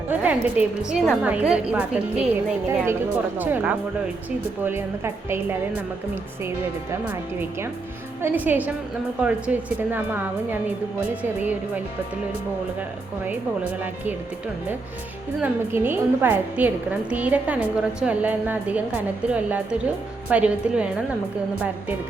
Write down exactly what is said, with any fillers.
രണ്ട് table spoon പാത്രത്തിലേക്ക് കുറച്ച് വെള്ളം കൂടെ ഒഴിച്ച് ഇതുപോലെ ഒന്ന് കട്ടയില്ലാതെ നമുക്ക് മിക്സ് ചെയ്തെടുത്ത് മാറ്റി വയ്ക്കാം. അതിനുശേഷം നമ്മൾ കുഴച്ച് വെച്ചിരുന്ന ആ മാവ് ഞാൻ ഇതുപോലെ ചെറിയൊരു വലിപ്പത്തിലൊരു ബോളുകൾ കുറേ ബോളുകളാക്കി എടുത്തിട്ടുണ്ട്. ഇത് നമുക്കിനി ഒന്ന് പരത്തിയെടുക്കണം. തീരെ കനം കുറച്ചും അല്ല എന്നാൽ അധികം കനത്തിലും അല്ലാത്തൊരു പരുവത്തിൽ വേണം നമുക്ക് ഒന്ന് പരത്തിയെടുക്കാൻ.